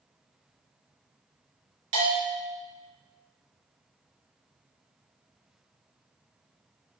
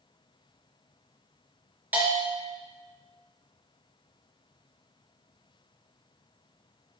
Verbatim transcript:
(no speech)